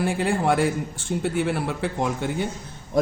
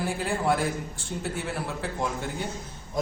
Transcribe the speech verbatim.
करने के लिए हमारे स्क्रीन पे दिए हुए नंबर पे कॉल करिए।